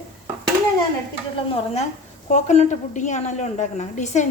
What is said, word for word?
പിന്നെ ഞാൻ എടുത്തിട്ടുള്ളതെന്ന് പറഞ്ഞാൽ കോക്കനട്ട് പുഡിംഗ് ആണല്ലോ ഉണ്ടാക്കണം ഡിസൈൻ